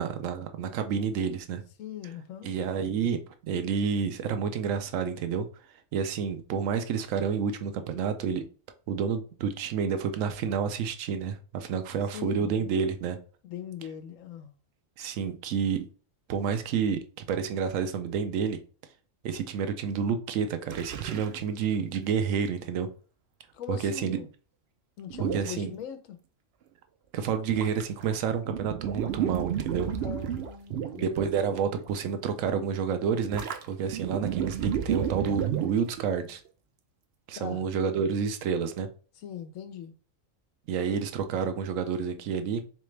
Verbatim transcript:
na, na cabine deles, né? Sim, aham. E aí, eles. Era muito engraçado, entendeu? E assim, por mais que eles ficaram em último no campeonato, ele, o dono do time ainda foi na final assistir, né? A final que foi a Fúria e o Sim, Dendele, né? Dendele. Ah, Sim, que por mais que, que pareça engraçado esse nome Dendele, esse time era o time do Luqueta, cara. Esse time é um time de, de guerreiro, entendeu? como Porque assim, assim? ele, Não tinha porque mais assim, investimento? que eu falo de guerreiro assim, começaram um campeonato muito mal, entendeu? Depois deram a volta por cima, trocaram alguns jogadores, né? Porque assim, lá na Kings League tem o tal do Wildcard, que são os Ah, jogadores estrelas, né? sim, entendi. E aí eles trocaram alguns jogadores aqui e ali.